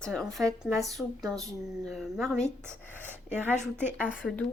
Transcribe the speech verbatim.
en fait ma soupe dans une marmite et rajouter à feu doux